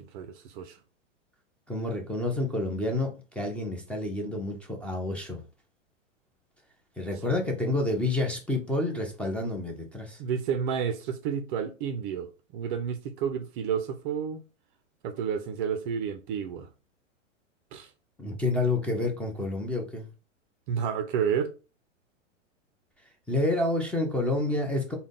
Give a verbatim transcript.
Ese Osho. ¿Cómo reconoce un colombiano que alguien está leyendo mucho a Osho? Y recuerda que tengo The Village People respaldándome detrás. Dice maestro espiritual indio, un gran místico, filósofo, capturó la esencia de la sabiduría antigua. ¿Tiene algo que ver con Colombia o qué? Nada que ver. Leer a Osho en Colombia es...